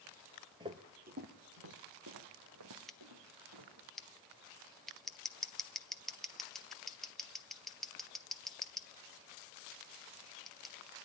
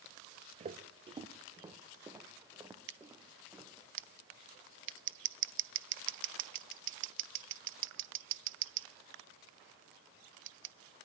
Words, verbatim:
(no speech)